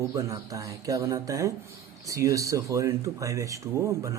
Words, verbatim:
वो बनाता है, क्या बनाता है, सी O H four into five H two O बना